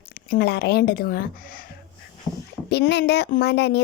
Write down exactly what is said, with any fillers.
നിങ്ങൾ അറിയേണ്ടതുമാണ്. പിന്നെ എൻ്റെ ഉമ്മാൻ്റെ അനിയ